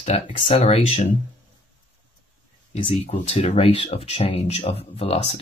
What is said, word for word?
that acceleration is equal to the rate of change of velocity.